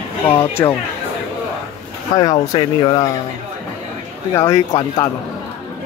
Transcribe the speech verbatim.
夸张，太好生了啦！你敢去关灯？